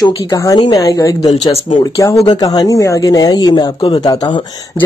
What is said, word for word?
Show की कहानी में आएगा एक दिलचस्प मोड़। क्या होगा कहानी में आगे नया, ये मैं आपको बताता हूँ।